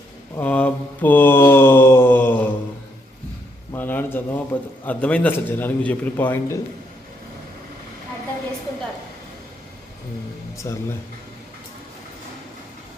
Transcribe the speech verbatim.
అబ్బో మా నాన్న చదవా అర్థమైంది అసలు జనానికి నువ్వు చెప్పిన పాయింట్ అర్థం చేసుకుంటారు. సర్లే.